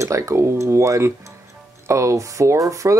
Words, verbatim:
like one oh four for